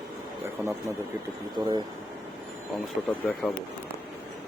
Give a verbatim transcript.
এখন আপনাদেরকে একটু ভিতরে অংশটা দেখাবো।